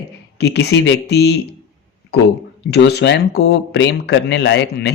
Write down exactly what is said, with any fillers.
कि किसी व्यक्ति को जो स्वयं को प्रेम करने लायक नहीं